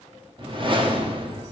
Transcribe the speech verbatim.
(no speech)